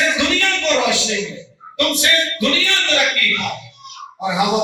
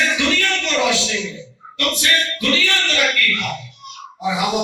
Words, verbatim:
दुनिया को रोशनी है, तुमसे दुनिया तरक्की पाए और हम